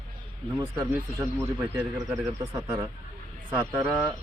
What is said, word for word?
नमस्कार, मी सुशांत मोरे, माहिती अधिकार कार्यकर्ता, सातारा सातारा